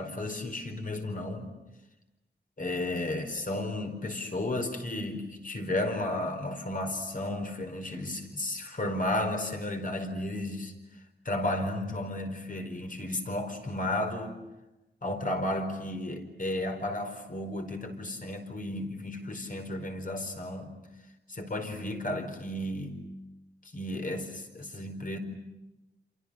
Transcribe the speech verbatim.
fazer sentido mesmo não. É, são pessoas que, que tiveram uma, uma formação diferente, eles se, se formaram na senioridade deles, trabalhando de uma maneira diferente, eles estão acostumados ao trabalho que é apagar fogo oitenta por cento e vinte por cento organização. Você pode ver, cara, que, que essas, essas empresas